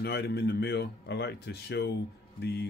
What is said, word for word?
An item in the mail. I like to show the